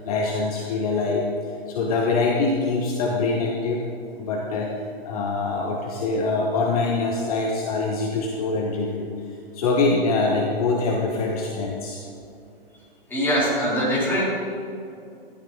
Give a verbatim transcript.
passions feel alive. So the variety keeps the brain active, but uh, uh, what to say, uh, online uh, sites are easy to store and review. So again, uh, like both have different strengths. Yes, uh, the different